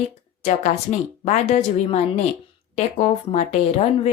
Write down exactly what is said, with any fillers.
ચકાસણી બાદ જ વિમાનને ટેકઓફ માટે રનવે